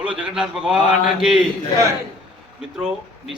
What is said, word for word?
બોલો જગન્નાથ ભગવાન કી જય। મિત્રો